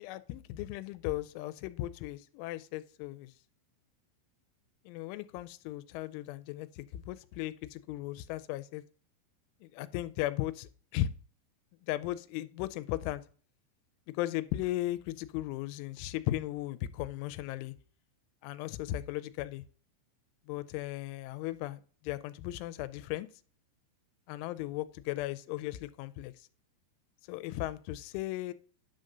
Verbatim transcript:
Yeah, I think it definitely does. I'll say both ways. Why I said so is, you know, when it comes to childhood and genetic, both play critical roles. That's why I said it- I think they are both they're both eh, both important because they play critical roles in shaping who we become emotionally and also psychologically. But uh, however, their contributions are different, and how they work together is obviously complex. So if I'm to say